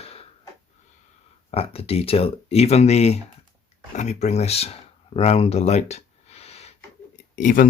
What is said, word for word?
at the detail. Even the, let me bring this round the light, even